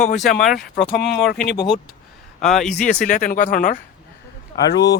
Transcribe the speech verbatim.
হৈছে আমাৰ প্ৰথমৰখিনি বহুত ইজি আছিলে তেনেকুৱা ধৰণৰ আৰু